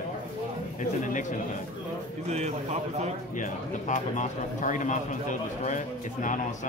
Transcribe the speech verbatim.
It's an Nixon effect. Is it a pop effect? Yeah, the pop of monster, target a monster on the field, destroy it. It's not on site.